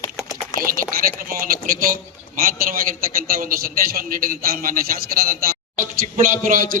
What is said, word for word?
ಈ ಒಂದು ಕಾರ್ಯಕ್ರಮವನ್ನು ಕುರಿತು ಮಹತ್ತರವಾಗಿರ್ತಕ್ಕಂಥ ಒಂದು ಸಂದೇಶವನ್ನು ನೀಡಿದಂತಹ ಮಾನ್ಯ ಶಾಸಕರಾದಂತಹ ಚಿಕ್ಕಬಳ್ಳಾಪುರ